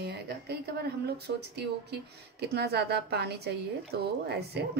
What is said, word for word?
नहीं आएगा। कई बार हम लोग सोचती हो कि कितना ज़्यादा पानी चाहिए, तो ऐसे